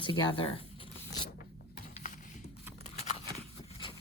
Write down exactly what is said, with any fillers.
together.